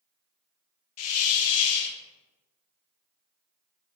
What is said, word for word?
Shh.